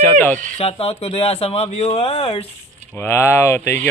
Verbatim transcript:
Shout out. Shout out ko diya sa mga viewers. Wow, thank you.